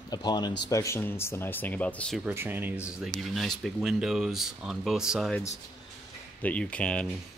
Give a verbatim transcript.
upon inspections, the nice thing about the Supra trannies is they give you nice big windows on both sides that you can